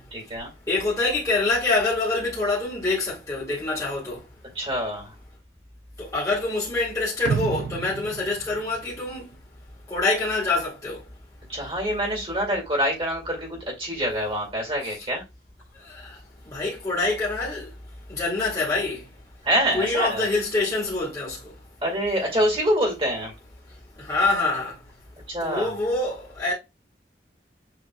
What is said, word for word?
ठीक है। एक होता है कि केरला के अगल बगल भी थोड़ा तुम देख सकते हो, देखना चाहो तो। अच्छा। तो अगर तुम उसमें इंटरेस्टेड हो तो मैं तुम्हें सजेस्ट करूंगा कि तुम कोडाईकनाल जा सकते हो। अच्छा हाँ, ये मैंने सुना था कि कोडाईकनाल करके कुछ अच्छी जगह है वहाँ पे, ऐसा है क्या? भाई कोडाईकनाल जन्नत है भाई, queen of the hill stations बोलते हैं उसको। अरे अच्छा, उसी को बोलते हैं? हाँ हाँ। अच्छा। वो वो